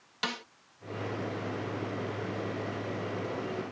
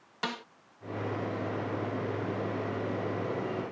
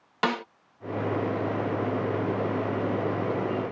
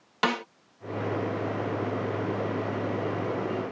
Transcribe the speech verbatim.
(no speech)